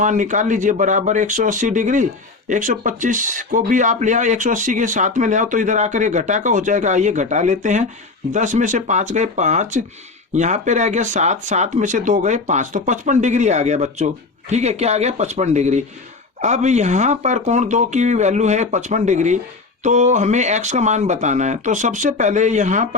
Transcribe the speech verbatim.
निकाल लीजिए बराबर एक सौ अस्सी डिग्री। एक सौ पच्चीस को भी आप ले आओ, एक सौ अस्सी के साथ में ले आओ तो इधर आकर ये घटा का हो जाएगा। आइए घटा लेते हैं। दस में से पाँच गए पाँच, यहाँ पे रह गया सात, सात में से दो गए पाँच, तो पचपन डिग्री आ गया बच्चों। ठीक है, क्या आ गया? पचपन डिग्री। अब यहाँ पर कोण दो की वैल्यू है पचपन डिग्री, तो हमें एक्स का मान बताना है। तो सबसे पहले यहाँ पर